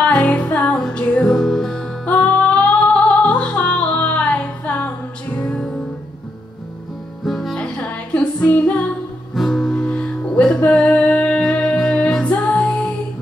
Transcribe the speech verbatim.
I found you, oh, how I found you. And I can see now with a bird's eye